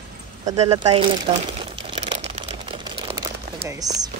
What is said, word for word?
Padala tayo nito. Ito guys.